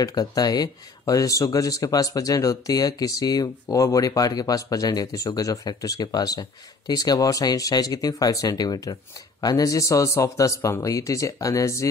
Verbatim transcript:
करता है। और शुगर जिसके पास प्रेजेंट होती है किसी और बॉडी पार्ट के पास प्रेजेंट नहीं होती, शुगर जो फैक्टर के पास है, ठीक। इसके अबाउट साइज कितनी, five centimetre. Energy source of the sperm, it is energy